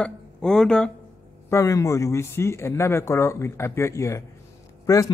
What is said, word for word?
older primary mode, you will see another color will appear here. Press